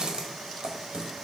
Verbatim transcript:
(no speech)